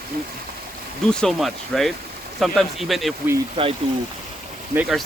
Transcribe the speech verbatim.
do so much, right? Sometimes yeah. even if we try to make our